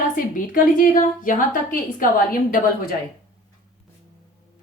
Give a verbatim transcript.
से बीट कर लीजिएगा यहाँ तक कि इसका वॉल्यूम डबल हो जाए।